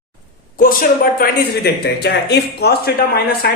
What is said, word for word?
Question number twenty three देखते हैं क्या है। If cos theta minus sign